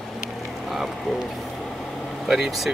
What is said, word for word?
आपको करीब से